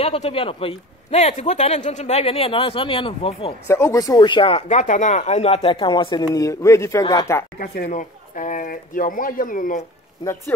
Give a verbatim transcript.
ya ko to bia no pai na ye ti gota ne ntonton ba wi ne na so ne no fofo se oguso wo hwa gata na anu ata ka ho se ne ni we different gata ka se no eh di omo ayem no no na ti